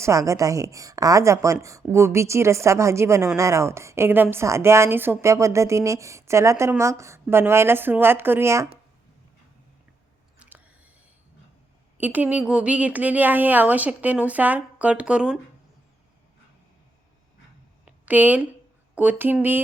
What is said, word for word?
स्वागत आहे. आज आपण गोबीची रस्सा भाजी बनवणार आहोत, एकदम साध्या आणि सोप्या पद्धतीने. चला तर मग बनवायला सुरुवात करूया. इथे मी गोबी घेतलेली आहे आवश्यकतेनुसार कट करून. तेल, कोथिंबीर,